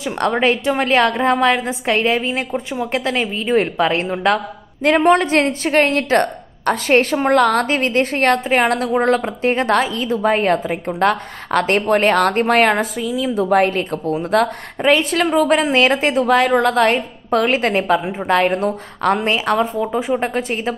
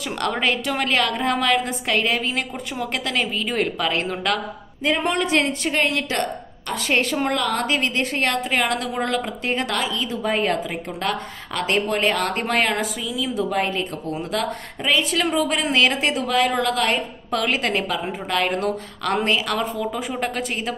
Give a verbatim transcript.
അവരുടെ ഏറ്റവും വലിയ ആഗ്രഹമായിരുന്ന സ്കൈ ഡൈവിങ്ങിനെ കുറിച്ചും ഒക്കെ തന്നെ വീഡിയോയിൽ പറയുന്നുണ്ട്. നിലമോള് ജനിച്ചു കഴിഞ്ഞിട്ട് ശേഷമുള്ള ആദ്യ വിദേശ യാത്രയാണെന്ന് കൂടെയുള്ള പ്രത്യേകത ഈ ദുബായ് യാത്രയ്ക്കുണ്ട്. അതേപോലെ ആദ്യമായാണ് ശ്രീനിയും ദുബായിലേക്ക് പോകുന്നത്. റേച്ചലും റൂബനും നേരത്തെ ദുബായിലുള്ളതായി പേർളി തന്നെ പറഞ്ഞിട്ടുണ്ടായിരുന്നു. അന്നേ അവർ ഫോട്ടോഷൂട്ടൊക്കെ ചെയ്ത